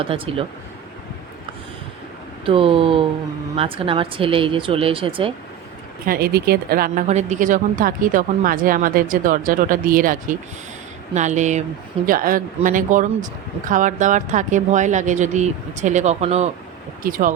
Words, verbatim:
কথা ছিল। তো মাঝখানে আমার ছেলে এই যে চলে এসেছে। এদিকে রান্নাঘরের দিকে যখন থাকি তখন মাঝে আমাদের যে দরজাটা ওটা দিয়ে রাখি, নালে মানে গরম খাবার দাবার থাকে, ভয় লাগে যদি ছেলে কখনো কিছু